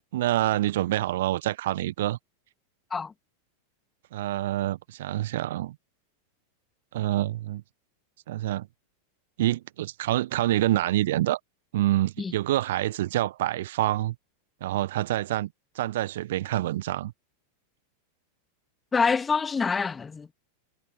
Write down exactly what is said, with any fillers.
那你准备好了吗？我再考你一个。好，呃，我想想，呃，想想一考考你一个难一点的。嗯，有个孩子叫白方，然后他在站站在水边看文章。白方是哪两个字？